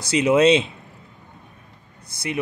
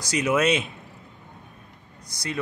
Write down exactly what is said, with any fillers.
Siloé. Siloé.